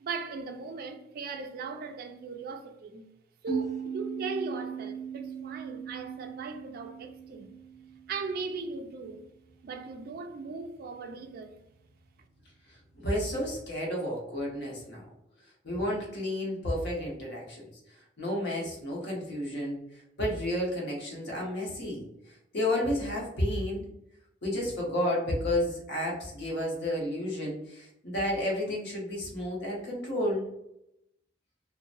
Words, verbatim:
But in the moment, fear is louder than curiosity. So you tell yourself, it's fine, I'll survive without texting. And maybe you do, but you don't move forward either. We're so scared of awkwardness now. We want clean, perfect interactions. No mess, no confusion, but real connections are messy. They always have been. We just forgot because apps gave us the illusion that everything should be smooth and controlled.